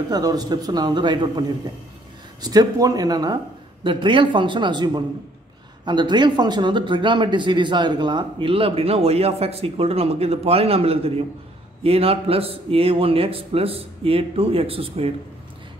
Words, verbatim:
அதோட ஸ்டெப்ஸ் நான் வந்து ரைட் அவுட் பண்ணியிருக்கேன். ஸ்டெப் ஒன் என்னென்னா இந்த ட்ரியல் ஃபங்க்ஷன் அசியூம் பண்ணணும். அந்த ட்ரியல் ஃபங்க்ஷன் வந்து ட்ரிக்னாமெட்ரிக் சீரீஸாக இருக்கலாம், இல்லை அப்படின்னா Y of X equal to நமக்கு இந்த பாலினாமியல் தெரியும், ஏ not plus A one X plus A two X square.